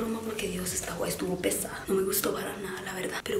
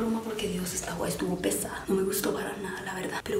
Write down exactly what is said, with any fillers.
broma porque Dios esta agua estuvo pesada. No me gustó para nada, la verdad. Pero